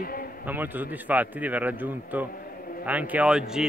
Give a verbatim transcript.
ma molto soddisfatti di aver raggiunto anche oggi